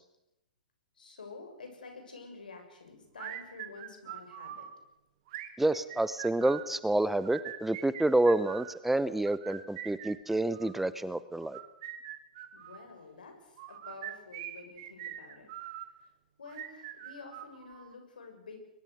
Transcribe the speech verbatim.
So it's like a chain reaction, starting from one small habit. Yes, a single small habit repeated over months and year can completely change the direction of your life. Well, that's a powerful when you think about it. Well, we often, you know, look for big